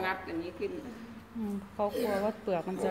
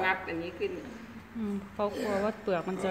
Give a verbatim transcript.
งัดอย่างนี้ขึ้นเพราะกลัวว่าเปลือกมันจะ